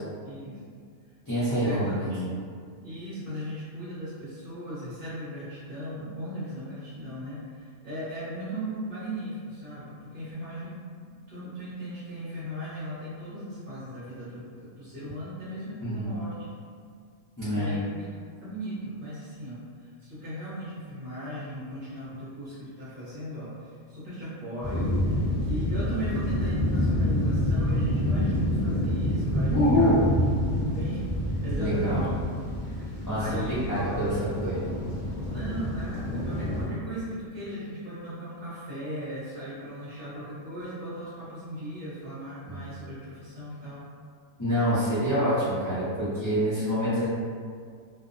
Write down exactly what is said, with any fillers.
Tem essa É recompensa, né? e isso, quando a gente cuida das pessoas, recebe gratidão, encontra essa gratidão, né? É, é muito magnífico, sabe? Porque a enfermagem, tu, tu entende que a enfermagem ela tem todas as fases da vida do, do ser humano, até mesmo depois da Uhum. morte. É, É. e fica bonito, mas assim, ó, se tu quer realmente enfermagem, continuar no teu curso que tu tá fazendo, ó, super te apoio. E eu também vou tentar ir na sua organização e a gente vai juntos fazer isso, vai ficar Uhul. bem, exatamente. Legal. Nossa, Aí, obrigado pelo seu apoio. não, nada, qualquer, qualquer coisa que tu queira, a gente pode marcar um café, sair para lanchar qualquer coisa, botar os papos em dia, falar ma- mais sobre a profissão, que tal? Não, seria ótimo, cara, porque nesse momento